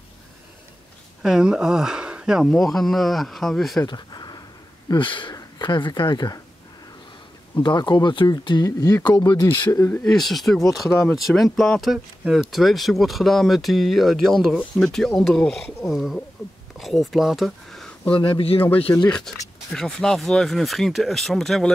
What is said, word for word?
En uh, ja, morgen uh, gaan we weer verder. Dus ik ga even kijken. Want daar komen natuurlijk die, hier komen die, het eerste stuk wordt gedaan met cementplaten. En het tweede stuk wordt gedaan met die, uh, die andere, met die andere uh, golfplaten. Want dan heb ik hier nog een beetje licht. Ik ga vanavond wel even een vriend, zometeen wel